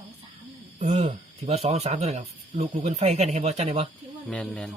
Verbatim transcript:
เออที่ว่าสองสามตัวนั้นกับลูกลูกเป็นไฟกันเห็นบ่จังได้บ่แม่นแม่น